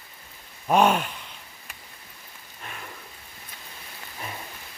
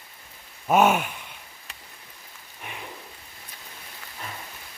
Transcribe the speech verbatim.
아.